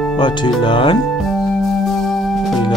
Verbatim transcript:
What we learn? We